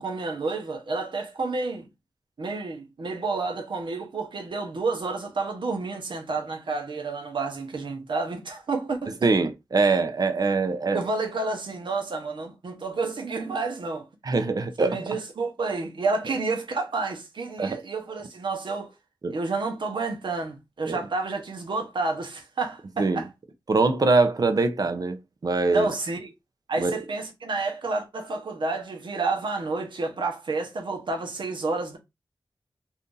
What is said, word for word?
com minha noiva, ela até ficou meio, meio, meio bolada comigo, porque deu duas horas eu tava dormindo sentado na cadeira lá no barzinho que a gente tava, então Sim, é, é, é, eu é- falei com ela assim, nossa, amor, não, não tô conseguindo mais não, você me desculpa aí. E ela queria ficar mais, queria, e eu falei assim, nossa, eu, eu já não tô aguentando, eu já tava, já tinha esgotado, sabe? Sim, pronto pra, pra deitar, né? Não, Mas, sim. Aí mas, você pensa que na época lá da faculdade virava à noite, ia pra festa, voltava seis horas